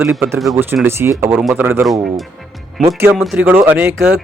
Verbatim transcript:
ಪತ್ರಿಕಾಗೋಷ್ಠಿ ನಡೆಸಿ ಅವರು ಮಾತನಾಡಿದರು. ಮುಖ್ಯಮಂತ್ರಿಗಳು ಅನೇಕ